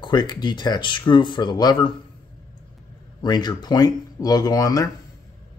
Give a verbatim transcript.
quick detached screw for the lever, Ranger Point logo on there.